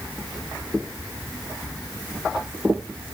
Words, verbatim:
(no speech)